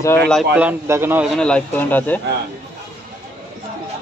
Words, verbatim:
যারা live plant দেখানো এখানে লাইভ প্ল্যান্ট আছে।